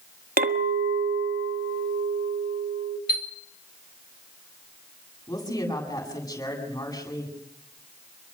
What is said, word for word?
"We'll see about that," said Sheridan harshly.